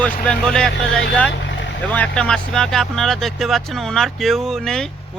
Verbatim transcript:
West বেঙ্গলে একটা জায়গায় এবং একটা মাসিমাকে আপনারা দেখতে পাচ্ছেন, ওনার কেউ নেই।